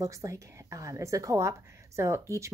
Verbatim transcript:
looks like um, it's a co-op, so each